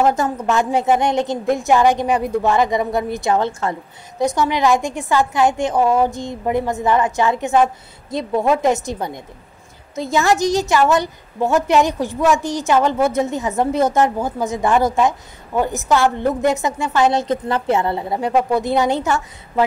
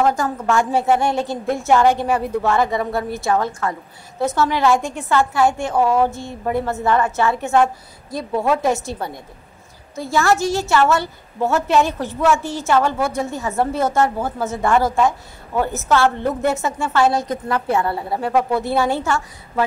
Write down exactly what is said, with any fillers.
चावल तो हम बाद में कर रहे हैं, लेकिन दिल चाह रहा है कि मैं अभी दोबारा गरम गरम ये चावल खा लूँ। तो इसको हमने रायते के साथ खाए थे और जी बड़े मज़ेदार अचार के साथ, ये बहुत टेस्टी बने थे। तो यहाँ जी ये चावल बहुत प्यारी खुशबू आती है, ये चावल बहुत जल्दी हज़म भी होता है, बहुत मज़ेदार होता है। और इसका आप लुक देख सकते हैं फाइनल कितना प्यारा लग रहा है। मेरे पास पुदीना नहीं था